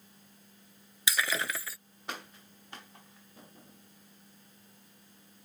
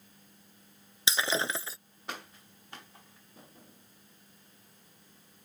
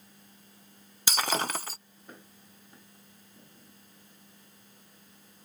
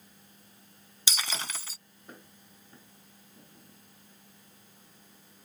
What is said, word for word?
(no speech)